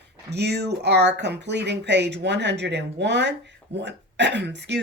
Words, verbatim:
You are completing page one hundred one. One, excuse